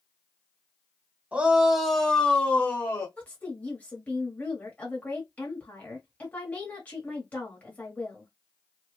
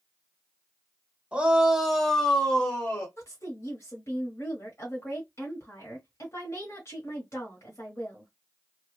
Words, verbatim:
Oh! What's the use of being ruler of a great empire if I may not treat my dog as I will?